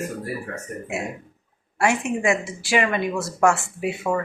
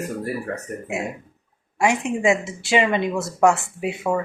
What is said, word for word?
This one's interesting. Yeah. I think that Germany was bust before